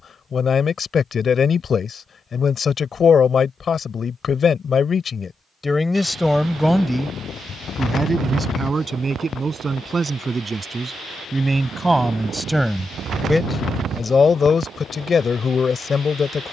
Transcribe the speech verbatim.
when I am expected at any place, and when such a quarrel might possibly prevent my reaching it. During this storm, Gondy, who had it in his power to make it most unpleasant for the jesters, remained calm and stern, wit, as all those put together who were assembled at the